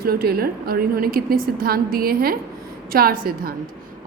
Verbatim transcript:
लैंसलो Taylor, और इन्होंने कितने सिद्धांत दिए हैं? चार सिद्धांत।